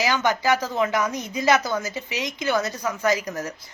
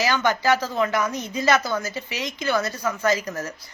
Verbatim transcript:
പറയാൻ പറ്റാത്തത് കൊണ്ടാണ് ഇതിൻ്റെ അകത്ത് വന്നിട്ട് ഫേക്കിൽ വന്നിട്ട് സംസാരിക്കുന്നത്.